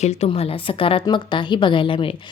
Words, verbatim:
देखील तुम्हाला सकारात्मकता ही बघायला मिळेल.